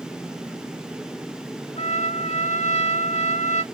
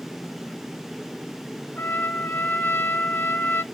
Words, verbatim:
(no speech)